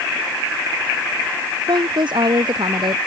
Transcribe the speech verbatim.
Frank was always accommodative.